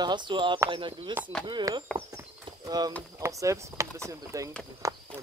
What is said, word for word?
Da hast du ab einer gewissen Höhe ähm, auch selbst ein bisschen Bedenken.